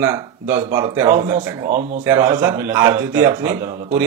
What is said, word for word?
না দশ বারো তেরো হাজার টাকা তেরো হাজার। আর যদি আপনি